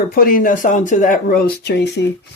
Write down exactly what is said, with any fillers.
for putting us onto that roast, Tracy.